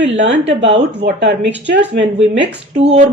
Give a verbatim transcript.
We learnt about what are mixtures when we mix two or